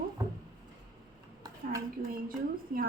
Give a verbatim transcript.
Thank you angels. यहाँ